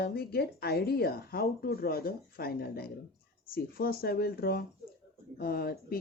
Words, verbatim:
we get idea how to draw the final diagram. See, first I will draw uh, P